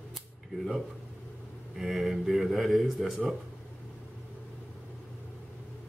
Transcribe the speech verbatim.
Get it up. And there that is, that's up.